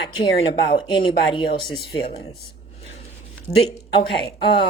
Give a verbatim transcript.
caring about anybody else's feelings. The okay, um